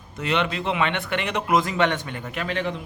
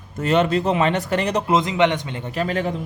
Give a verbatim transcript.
तो ए और बी को माइनस करेंगे तो क्लोजिंग बैलेंस मिलेगा। क्या मिलेगा तुमको?